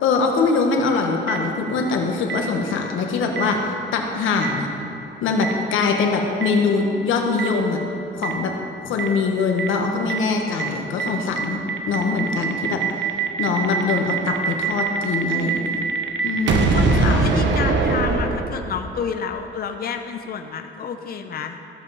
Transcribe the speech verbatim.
เออเอาก็ไม่รู้มันอร่อยหรือเปล่านะคุณอ้วนแต่รู้สึกว่าสงสารนะที่แบบว่าตับห่านอะมันแบบกลายเป็นแบบเมนูยอดนิยมแบบของแบบคนมีเงินบ้างก็ไม่แน่ใจก็สงสารน้องเหมือนกันที่แบบน้องแบบโดนเอาตับไปทอดกินอะไรอย่างเงี้ยอืมข่าววิธีการทานอะถ้าเกิดน้องตุยแล้วเราแยกเป็นส่วนมาก็โอเคนะ